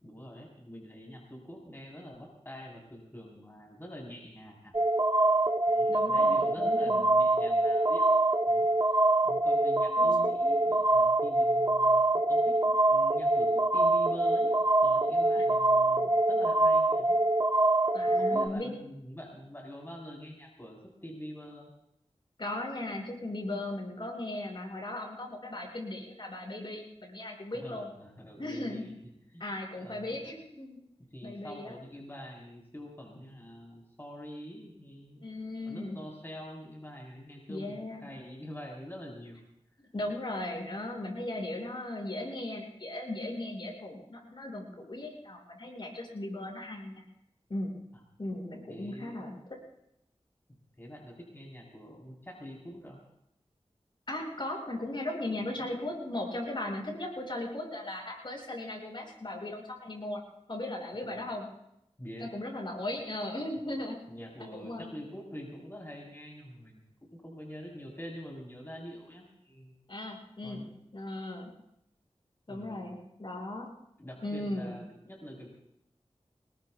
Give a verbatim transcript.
Đúng rồi đấy, mình thấy nhạc Trung Quốc nghe rất là bắt tai và thường thường là rất là nhẹ nhàng à. Đấy, Đúng giai điệu rất là rồi. nhẹ nhàng giao diết. Đấy. Còn về nhạc Âu Mỹ à, thì mình có thích nhạc của Justin Bieber ấy, có những cái bài rất là hay. Đấy. Không biết là À, bạn biết bạn bạn có bao giờ nghe nhạc của Justin Bieber không? có nha, Justin Bieber mình có nghe mà hồi đó ông có một cái bài kinh điển là bài Baby, mình nghĩ ai cũng biết luôn. Ờ, Baby. Ai cũng phải Ờ, biết thì sau Baby đó. có những cái bài siêu phẩm như là Sorry ý, thì có nước Ừm, do seo, những cái bài ngày xưa mình yeah, cày những cái bài ấy rất là nhiều. đúng rồi, nó mình thấy giai điệu nó dễ nghe, dễ dễ nghe, dễ thuộc, nó nó gần gũi ấy. Ờ, mình thấy nhạc Justin Bieber nó hay nha. Ừ. À, Ừ, mình cũng khá thế là thích. thế bạn có thích nghe nhạc của ông Charlie Puth không? À, có, mình cũng nghe rất nhiều nhạc của Charlie Puth. Một trong cái bài mình thích nhất của Charlie Puth là, là hát với Selena Gomez, bài We Don't Talk Anymore. Không biết là bạn biết bài đó không? Nó Biết. cũng rất là nổi. Ờ. Nhạc Nó cũng của ờ, Charlie Puth mình cũng rất hay nghe nhưng mà mình cũng không có nhớ được nhiều tên, nhưng mà mình nhớ giai điệu nhé. Ừ, à, ừ, có những ờ, đúng rồi, ừm, đó. đặc biệt Ừ. là thích nhất là cái